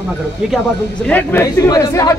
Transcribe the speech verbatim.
ये क्या बात होगी?